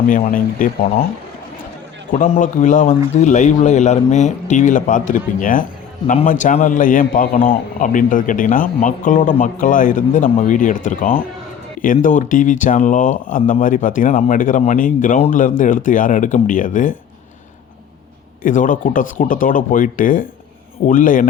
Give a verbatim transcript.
சாமியை வணங்கிட்டே போனோம். குடமுழுக்கு விழா வந்து லைவில் எல்லாருமே டிவியில் பார்த்துருப்பீங்க. நம்ம சேனலில் ஏன் பார்க்கணும் அப்படின்றது கேட்டிங்கன்னா, மக்களோட மக்களாக இருந்து நம்ம வீடியோ எடுத்திருக்கோம். எந்த ஒரு டிவி சேனலோ அந்த மாதிரி பார்த்திங்கன்னா நம்ம எடுக்கிற மணி கிரவுண்ட்லேருந்து எடுத்து யாரும் எடுக்க முடியாது. இதோட கூட்ட கூட்டத்தோடு போயிட்டு உள்ளே என்ன